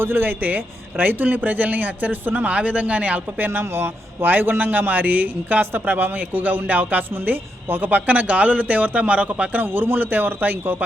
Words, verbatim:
రోజులుగా అయితే రైతుల్ని ప్రజల్ని హెచ్చరిస్తున్నాం. ఆ విధంగానే అల్పపీడనం వాయుగుండంగా మారి ఇంకాస్త ప్రభావం ఎక్కువగా ఉండే అవకాశం ఉంది. ఒక పక్కన గాలుల తీవ్రత, మరొక పక్కన ఉరుముల తీవ్రత, ఇంకో